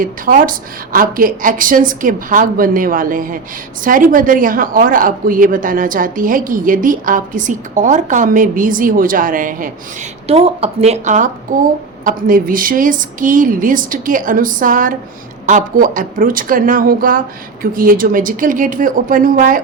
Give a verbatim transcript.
Thoughts आपके actions के भाग बनने वाले हैं। सारी मदर यहाँ और आपको ये बताना चाहती है कि यदि आप किसी और काम में बिजी हो जा रहे हैं तो अपने आप को अपने विशेष की लिस्ट के अनुसार आपको अप्रोच करना होगा, क्योंकि ये जो मैजिकल गेटवे ओपन हुआ है